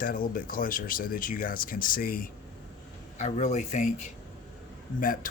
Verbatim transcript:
that a little bit closer so that you guys can see. I really think M E P